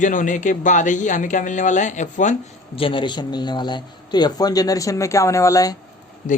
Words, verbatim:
होने के बाद ही हमें क्या मिलने वाला है, एफ वन जनरेशन मिलने वाला है। तो एफ वन जनरेशन में क्या होने वाला है,